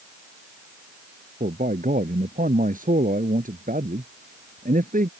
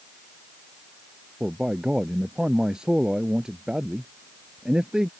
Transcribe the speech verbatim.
For by God, and upon my soul I want it badly, and if they